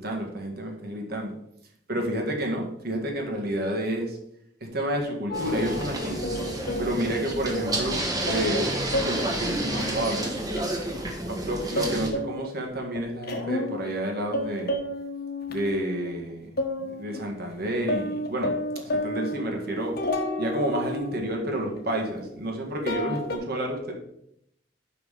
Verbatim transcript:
esta gente me está gritando. Pero fíjate que no, fíjate que en realidad es este tema de su cultura y otras cosas. Pero mira que, por ejemplo, eh, lo, lo que no sé cómo sean también esta gente de por allá de lados de, de, de Santander y, bueno, Santander sí me refiero ya como más al interior, pero los paisas. No sé por qué yo los escucho hablar a usted.